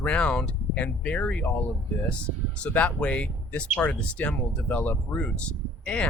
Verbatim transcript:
ground and bury all of this, so that way this part of the stem will develop roots. And